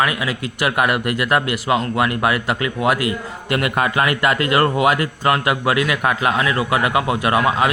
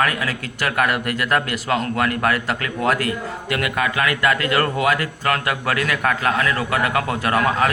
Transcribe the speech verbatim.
પાણી અને કિચડ કાદવ થઈ જતાં બેસવા ઊંઘવાની ભારે તકલીફ હોવાથી તેમને ખાટલાની તાતી જરૂર હોવાથી ત્રણ ટ્રક ભરીને ખાટલા અને રોકડ રકમ પહોંચાડવામાં આવી।